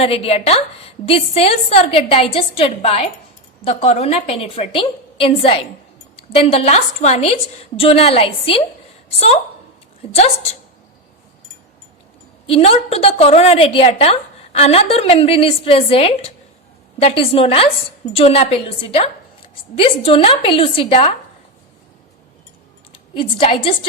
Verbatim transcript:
রেডিয়াটা, these cells are get digested by the corona penetrating enzyme. Then the last one is zona lysin. So just inert to the corona radiata another membrane is present that is known as zona pellucida. This zona pellucida is digested